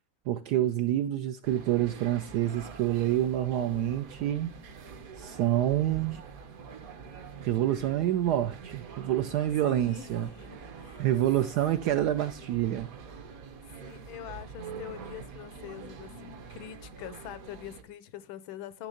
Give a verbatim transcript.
Porque os livros de escritores franceses que eu leio normalmente são Revolução e Morte, Revolução e Sim, Violência, Revolução e Queda da Bastilha. sim, eu acho as teorias francesas, assim, críticas, sabe? Teorias críticas francesas são